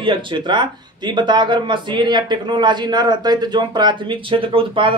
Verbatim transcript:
क्षेत्र ती बता अगर मशीन या टेक्नोलॉजी न रहते तो जो हम प्राथमिक क्षेत्र का उत्पादन